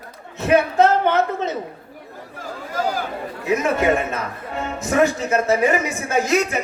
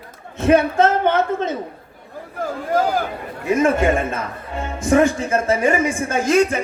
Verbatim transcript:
ಎಂತ ಮಾತುಗಳಿವು. ಇನ್ನು ಕೇಳಣ್ಣ, ಸೃಷ್ಟಿಕರ್ತ ನಿರ್ಮಿಸಿದ ಈ ಜಗ